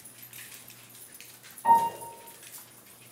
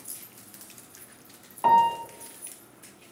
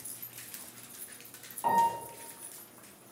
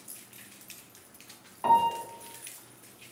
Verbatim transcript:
(no speech)